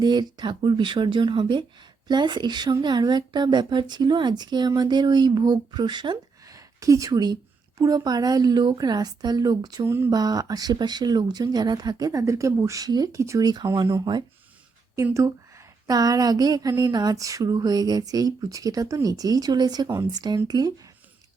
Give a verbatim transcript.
আমাদের ঠাকুর বিসর্জন হবে। প্লাস এর সঙ্গে আরও একটা ব্যাপার ছিল, আজকে আমাদের ওই ভোগ প্রসাদ খিচুড়ি পুরো পাড়ার লোক, রাস্তার লোকজন বা আশেপাশের লোকজন যারা থাকে তাদেরকে বসিয়ে খিচুড়ি খাওয়ানো হয়। কিন্তু তার আগে এখানে নাচ শুরু হয়ে গেছে। এই পুচকেটা তো নেচেই চলেছে কনস্ট্যান্টলি।